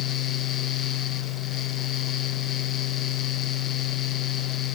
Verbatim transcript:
(no speech)